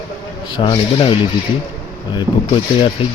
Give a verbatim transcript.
સાણી બનાવી લીધી હતી, હવે ભૂકો તૈયાર થઈ